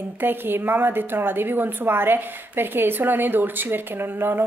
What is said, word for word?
che mamma ha detto non la devi consumare perché solo nei dolci, perché non, non